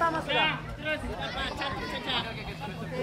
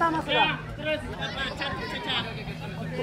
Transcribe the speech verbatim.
Terus.